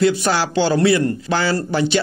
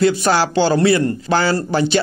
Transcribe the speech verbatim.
ភាពសារព័ត៌មានបានបញ្ជាក់